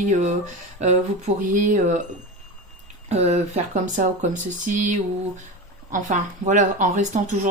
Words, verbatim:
euh, euh, vous pourriez euh, euh, faire comme ça ou comme ceci, ou enfin voilà, en restant toujours